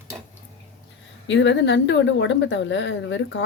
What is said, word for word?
இது வந்து நண்டு வந்து உடம்பு தவிர வெறும்